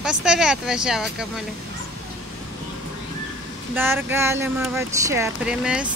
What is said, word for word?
Pastāvē atvažiavo kamuoliukas. Dar galima va čia primesti.